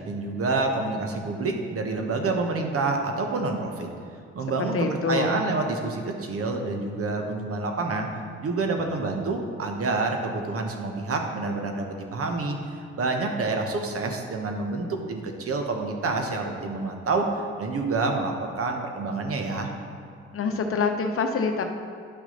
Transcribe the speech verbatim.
dan juga komunikasi publik dari lembaga pemerintah ataupun non-profit. Membangun Seperti itu. kepercayaan lewat diskusi kecil dan juga kunjungan lapangan juga dapat membantu agar kebutuhan semua pihak benar-benar dapat dipahami. Banyak daerah sukses dengan membentuk tim kecil komunitas yang rutin memantau dan juga melaporkan perkembangannya ya. Nah, setelah tim fasilitator